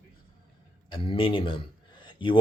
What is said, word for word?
a minimum. You